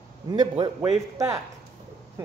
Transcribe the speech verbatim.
Niblet waved back.